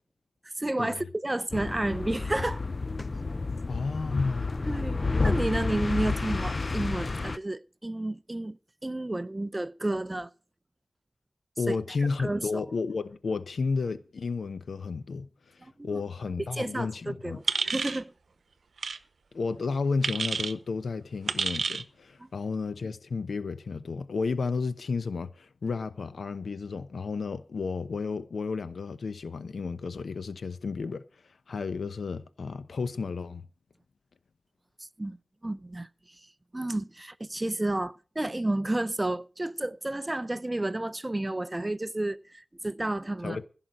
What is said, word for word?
所以我还是对，比较喜欢 R and B。哦，对，那你呢？你你有听什么英文呃，就是英英英文的歌呢？谁我听的很多，歌手？我我我听的英文歌很多，我很大部你介绍分情况，几个给我。我大部分情况下都都在听英文歌。然后呢，Justin Bieber 听得多，我一般都是听什么 rap、R and B 这种。然后呢，我我有我有两个最喜欢的英文歌手，一个是 Justin Bieber，还有一个是啊、呃 Post Malone。嗯，哦，那嗯，诶其实哦，那个英文歌手就真真的像 Justin Bieber 那么出名了，我才会就是知道他们。才会